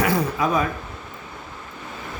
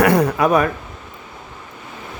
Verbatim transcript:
আবার